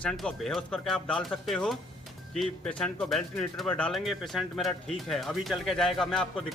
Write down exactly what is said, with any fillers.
patient को बेहोश करके आप डाल सकते हो कि पेशेंट को वेंटिलेटर पर डालेंगे, पेशेंट मेरा ठीक है, अभी चल के जाएगा, मैं आपको